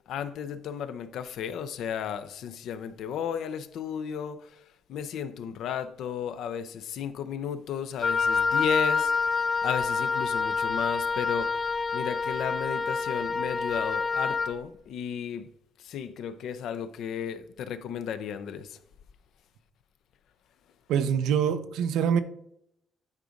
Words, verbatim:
antes de tomarme el café, o sea, sencillamente voy al estudio, me siento un rato, a veces cinco minutos, a veces diez, a veces incluso mucho más, pero mira que la meditación me ha ayudado harto y sí, creo que es algo que te recomendaría, Andrés. Pues yo, sinceramente,